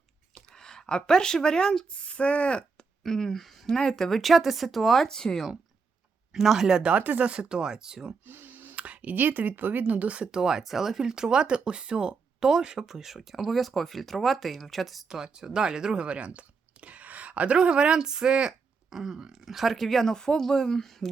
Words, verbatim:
А перший варіант це, м, знаєте, вивчати ситуацію, наглядати за ситуацією і діяти відповідно до ситуації, але фільтрувати усе то, що пишуть. Обов'язково фільтрувати і вивчати ситуацію. Далі, другий варіант. А другий варіант – це м, харків'янофоби